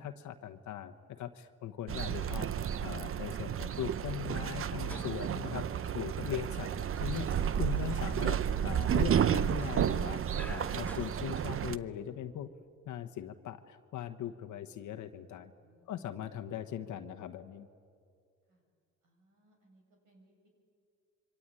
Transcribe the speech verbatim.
ทักษะต่างๆนะครับบางคนอาจจะทำในส่วนของปลูกต้นไม้สวนนะครับปลูกเลี้ยงสัตว์คุณก็สามารถปลูกที่ทำเลยหรือจะเป็นพวกงานศิลปะวาดรูประบายสีอะไรต่างๆก็สามารถทำได้เช่นกันนะครับแบบนี้